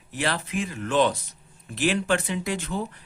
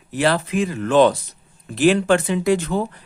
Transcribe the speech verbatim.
या फिर loss, gain percentage हो